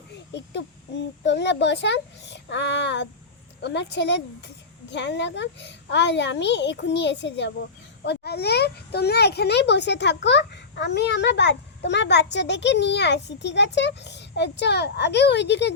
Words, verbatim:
একটু তোমরা বসান, আমার ছেলের ধ্যান লাগান, আর আমি এখনই এসে যাব। ও তাহলে তোমরা এখানেই বসে থাকো, আমি আমার তোমার বাচ্চাদেরকে নিয়ে আসি, ঠিক আছে? আগে ওইদিকে